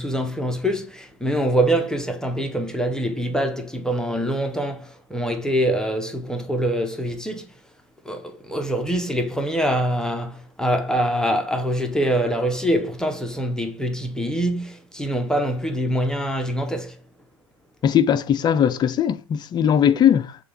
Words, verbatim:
sous influence russe, mais on voit bien que certains pays, comme tu l'as dit, les pays baltes, qui pendant longtemps ont été euh, sous contrôle euh, soviétique, euh, aujourd'hui, c'est les premiers à, à, à- à rejeter euh, la Russie, et pourtant, ce sont des petits pays qui n'ont pas non plus des moyens gigantesques. Mais c'est parce qu'ils savent ce que c'est. Ils ils l'ont vécu.